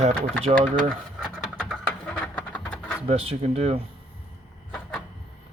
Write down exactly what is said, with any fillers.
Tap it with the jogger. It's the best you can do.